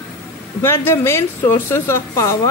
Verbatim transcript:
were the main sources of power